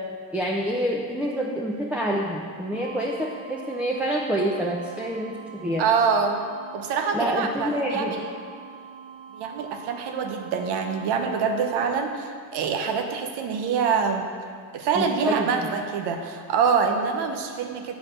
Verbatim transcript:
يعني ايه بنسبة بنتفق عليها ان هي كويسة، تحس ان هي فعلا كويسة بقى تستاهل ان انت تشوفيها. اه، وبصراحة كريم لا عبد الفيلم العزيز بيعمل هيعجبك. بيعمل افلام حلوه جدا، يعني بيعمل بجد فعلا إيه، حاجات تحس ان هي فعلا ليها مختلفة. مغزى كده. اه، انما مش فيلم كده